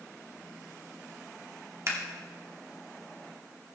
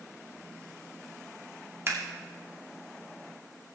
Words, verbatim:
(no speech)